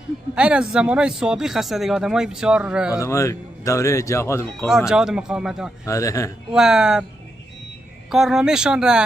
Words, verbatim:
این از زمانهای سابق هست دیگه، آدمای بسیار آدمای دوره جهاد مقاومت. جهاد مقاومت. آره. و کارنامه‌شان را